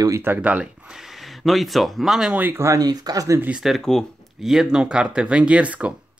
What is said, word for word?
i tak dalej. No i co? Mamy, moi kochani, w każdym blisterku jedną kartę węgierską.